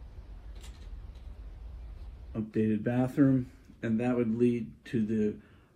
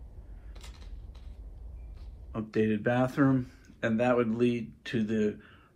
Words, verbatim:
updated bathroom, and that would lead to the